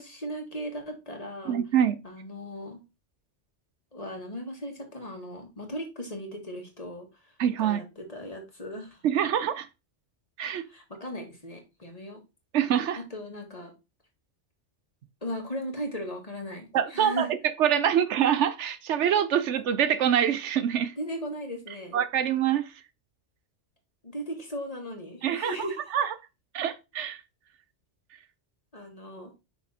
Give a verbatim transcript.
品系だったら、はいはい。あの、うわ、名前忘れちゃったな。あの、マトリックスに出てる人がはいはい。やってたやつ。わかんないですね。やめよう。あと、なんか、うわ、これもタイトルがわからない。あ、そうなんですよ。これなんか、喋ろうとすると出てこないですよね。出てこないですね。わかります。出てきそうなのに。あの、